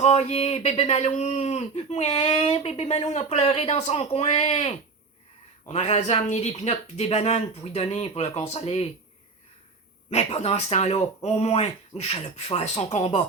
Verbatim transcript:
brailler, bébé Malone. Ouais, bébé Malone a pleuré dans son coin. On aurait dû amener des pinottes pis des bananes pour lui donner, pour le consoler. Mais pendant ce temps-là, au moins, Michel a pu faire son combat